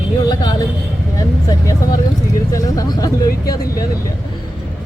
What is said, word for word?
ഇനിയുള്ള കാലം ഞാൻ സന്യാസമാർഗം സ്വീകരിച്ചാലും ആലോചിക്കാതില്ല എന്നില്ല.